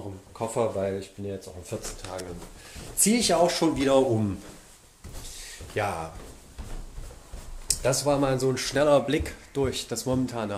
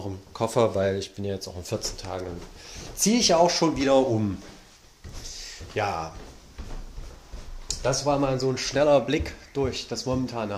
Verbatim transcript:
im Koffer, weil ich bin ja jetzt auch in vierzehn Tagen. Ziehe ich ja auch schon wieder um. Ja, das war mal so ein schneller Blick durch das momentane